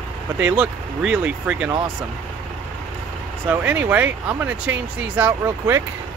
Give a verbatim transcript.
but they look really freaking awesome. So anyway, I'm going to change these out real quick.